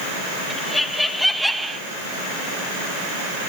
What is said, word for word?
(no speech)